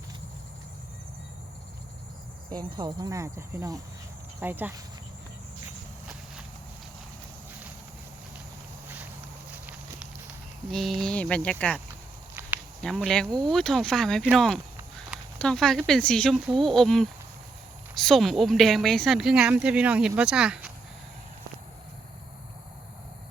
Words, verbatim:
แปลงเขาข้างหน้าจ้ะพี่น้องไปจ้ะนี่บรรยากาศยามมื้อแลงอู้ท้องฟ้าไหมพี่น้องท้องฟ้าก็เป็นสีชมพูอมส้มอมแดงไปสั่นคืองามแท้พี่น้องเห็นป่ะจ้า